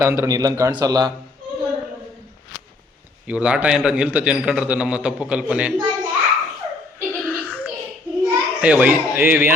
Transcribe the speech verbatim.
ಅಂದ್ರೆ ನಿಲ್ಲಂಗೆ ಕಾಣಿಸಲ್ಲ. ಇವ್ರದ್ದು ಆಟ ಏನಾರ ನಿಲ್ತತಿ ಅನ್ಕೊಂಡ್ರದು ನಮ್ಮ ತಪ್ಪು ಕಲ್ಪನೆ. ಏ ವೈ ಏ